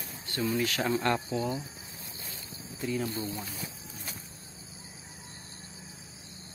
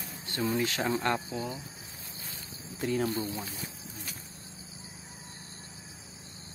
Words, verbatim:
So muli siya ang apple tree number one.